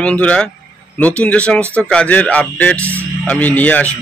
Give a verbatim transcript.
বন্ধুরা, নতুন যে সমস্ত কাজের আপডেটস আমি নিয়ে আসব